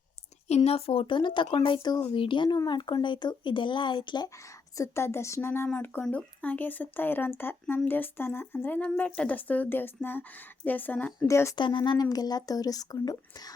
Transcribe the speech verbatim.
ಇನ್ನು ಫೋಟೋನು ತಗೊಂಡಾಯ್ತು, ವೀಡಿಯೋನು ಮಾಡ್ಕೊಂಡಾಯ್ತು. ಇದೆಲ್ಲ ಆಯ್ತಲೇ ಸುತ್ತ ದರ್ಶನ ಮಾಡಿಕೊಂಡು ಹಾಗೆ ಸುತ್ತ ಇರೋಂಥ ನಮ್ಮ ದೇವಸ್ಥಾನ ಅಂದರೆ ನಮ್ಮ ಬೆಟ್ಟದ ದೇವಸ್ಥಾನ ದೇವಸ್ಥಾನ ದೇವಸ್ಥಾನನ ನಿಮಗೆಲ್ಲ ತೋರಿಸ್ಕೊಂಡು